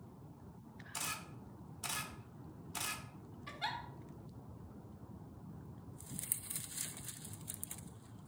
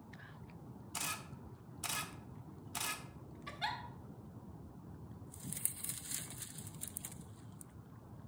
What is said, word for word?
(no speech)